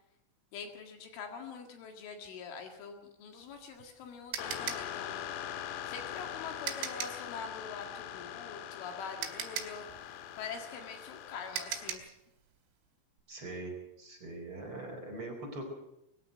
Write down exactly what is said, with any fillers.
E aí prejudicava muito o meu dia a dia. Aí foi um dos motivos que eu me mudei também. Sempre alguma coisa relacionada a tumulto, a barulho. Parece que é meio que um karma, assim. Sei, sei. É, é meio cutu...